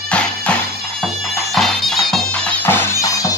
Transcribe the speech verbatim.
(no speech)